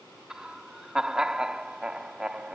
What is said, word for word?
(no speech)